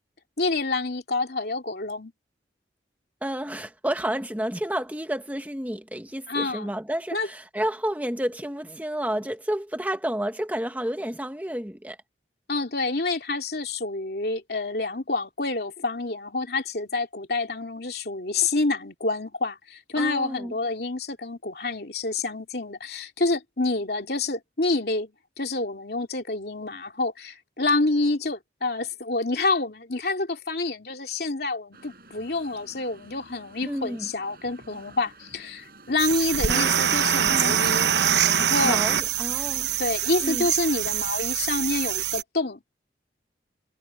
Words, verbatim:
你的狼衣高头有个窿。嗯，我好像只能听到第一个字是“你”的意思是嗯，吗？但是那然后后面就听不清了，就就不太懂了，这感觉好像有点像粤语哎。嗯，对，因为它是属于，呃，两广贵柳方言，然后它其实在古代当中是属于西南官话，就它有很哦。多的音是跟古汉语是相近的。就是你的就是你的，就是我们用这个音嘛，然后啷衣就呃，我你看我们你看这个方言就是现在我们不不用了，所以我们就很容易混嗯。淆跟普通话。啷衣的意思就是毛衣，然后毛衣，哦。对，意思就嗯。是你的毛衣上面有一个洞。